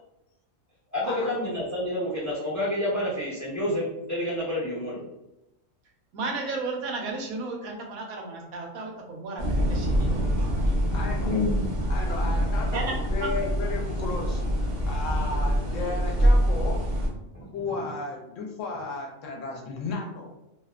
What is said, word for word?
hata kama ninasali hapo kenda soga ke bara fe Saint Joseph dari ganda bara diomon manager warta na gari shunu kanta mana kara mana sta ta ta ko mora ka shini I I know I very very close uh the chapo who are do for transnato